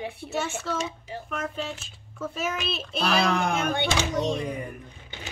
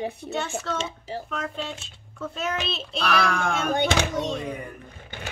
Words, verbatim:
Duskull, Farfetch'd, Clefairy, and Empoleon.